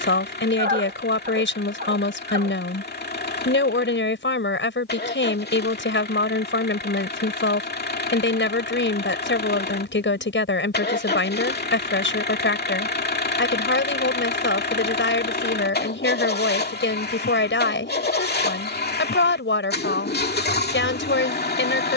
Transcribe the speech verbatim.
itself, and the idea of cooperation was almost unknown. No ordinary farmer ever became able to have modern farm implements himself, and they never dreamed that several of them could go together and purchase a binder, a thresher, or tractor. I could hardly hold myself for the desire to see her and hear her voice again before I die. This one, a broad waterfall, down towards inner